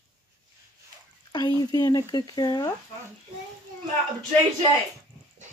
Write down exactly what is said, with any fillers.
Are you being a good girl? J J.